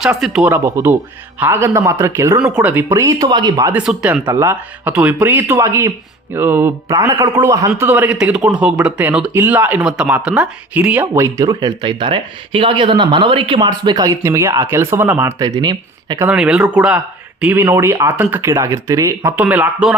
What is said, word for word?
ಜಾಸ್ತಿ ತೋರಬಹುದು. ಹಾಗಂದ ಮಾತ್ರ ಎಲ್ಲರನ್ನೂ ಕೂಡ ವಿಪರೀತವಾಗಿ ಬಾಧಿಸುತ್ತೆ ಅಂತಲ್ಲ, ಅಥವಾ ವಿಪರೀತವಾಗಿ ಪ್ರಾಣ ಕಳ್ಕೊಳ್ಳುವ ಹಂತದವರೆಗೆ ತೆಗೆದುಕೊಂಡು ಹೋಗ್ಬಿಡುತ್ತೆ ಅನ್ನೋದು ಇಲ್ಲ ಎನ್ನುವಂಥ ಮಾತನ್ನು ಹಿರಿಯ ವೈದ್ಯರು ಹೇಳ್ತಾ ಇದ್ದಾರೆ. ಹೀಗಾಗಿ ಅದನ್ನು ಮನವರಿಕೆ ಮಾಡಿಸ್ಬೇಕಾಗಿತ್ತು ನಿಮಗೆ. ಆ ಕೆಲಸವನ್ನು ಮಾಡ್ತಾ ಇದ್ದೀನಿ. ಯಾಕಂದರೆ ನೀವೆಲ್ಲರೂ ಕೂಡ ಟಿ ವಿ ನೋಡಿ ಆತಂಕಕ್ಕೀಡಾಗಿರ್ತೀರಿ. ಮತ್ತೊಮ್ಮೆ ಲಾಕ್ಡೌನ್